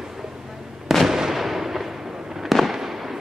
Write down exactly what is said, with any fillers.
(no speech)